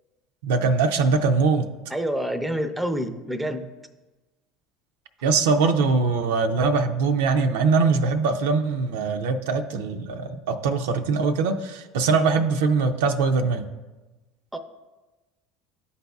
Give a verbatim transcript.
ده كان اكشن، ده كان موت. ايوه جامد قوي بجد. يسطا برضو اللي انا بحبهم يعني، مع ان انا مش بحب افلام آه، اللي هي بتاعت ال- الابطال الخارقين قوي كده، بس انا بحب فيلم بتاع سبايدر مان.